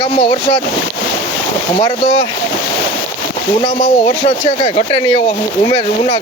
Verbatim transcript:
ગામમાં વરસાદ અમારે તો ઉનામાં વરસાદ છે કાંઈ ઘટે નહીં એવો ઉમેર ઉના